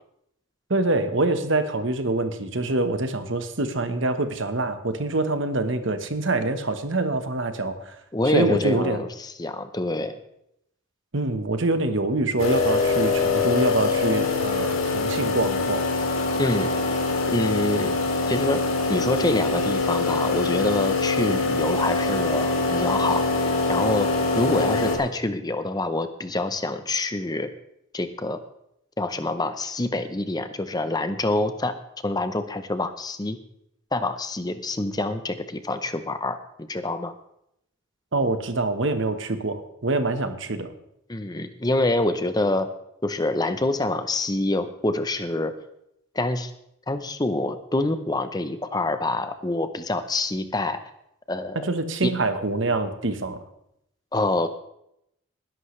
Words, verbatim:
对对，我也是在考虑这个问题，就是我在想说四川应该会比较辣，我听说他们的那个青菜，连炒青菜都要放辣椒，所以我也是这样我就有点想，对。嗯，我就有点犹豫，说要不要去成都，要不要去呃重庆逛一逛。嗯嗯，其实你说这两个地方吧，我觉得去旅游还是比较好。然后，如果要是再去旅游的话，我比较想去这个叫什么吧，西北一点，就是兰州，再从兰州开始往西，再往西，新疆这个地方去玩儿，你知道吗？哦，我知道，我也没有去过，我也蛮想去的。嗯，因为我觉得就是兰州再往西，或者是甘肃、甘肃敦煌这一块儿吧，我比较期待。呃，那就是青海一湖那样的地方。呃